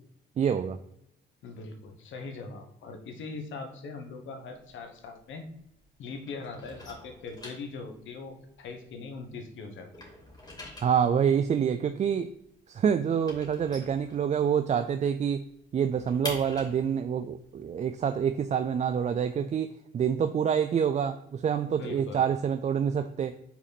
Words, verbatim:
ये होगा। बिल्कुल सही जवाब। और इसी हिसाब से हम लोग का हर चार साल में लीप ईयर आता है, जहाँ पे फेब्रुवरी जो होती है वो अट्ठाईस की नहीं उनतीस की हो जाती है। हाँ वही इसीलिए, क्योंकि जो मेरे ख्याल से वैज्ञानिक लोग हैं वो चाहते थे कि ये दशमलव वाला दिन वो एक साथ एक ही साल में ना जोड़ा जाए, क्योंकि दिन तो पूरा एक ही होगा, उसे हम तो ए- बिल्कुल। चार हिस्से में तोड़ नहीं सकते।